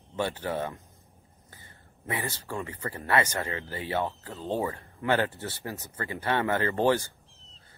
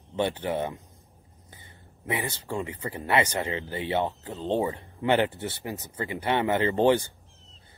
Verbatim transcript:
But, uh, man, it's going to be freaking nice out here today, y'all. Good Lord. I might have to just spend some freaking time out here, boys.